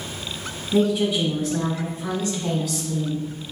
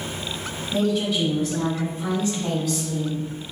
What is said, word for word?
Lady Georgina was now in her finest vein of sleep.